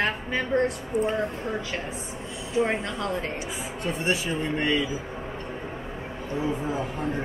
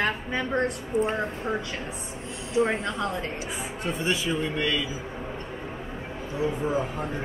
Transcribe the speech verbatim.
staff members for purchase during the holidays. So for this year we made over a hundred